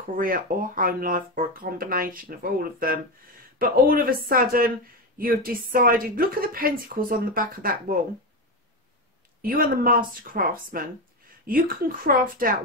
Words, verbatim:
career or home life, or a combination of all of them. But all of a sudden you've decided, look at the pentacles on the back of that wall. You are the master craftsman. You can craft out